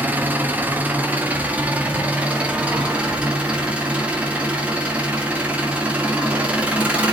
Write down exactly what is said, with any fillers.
(no speech)